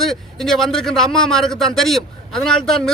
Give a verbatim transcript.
இங்கே வந்திருக்கின்ற அம்மாமாருக்கு தான் தெரியும். அதனால்தான்